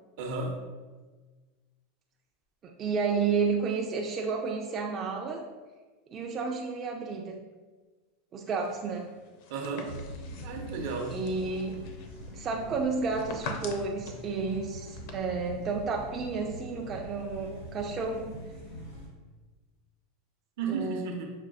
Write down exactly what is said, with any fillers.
Aham. E aí ele conhecia, chegou a conhecer a Nala e o Jorginho e a Brida, os gatos, né? Aham. Ai, que legal. E sabe quando os gatos, tipo, eles, eles é, dão tapinha assim no, ca- no cachorro? O